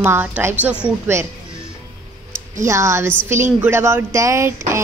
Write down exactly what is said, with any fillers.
uh, types of footwear. Yeah, I was feeling good about that. And